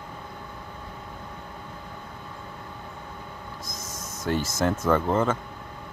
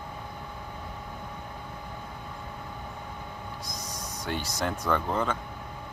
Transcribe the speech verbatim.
seiscentos agora.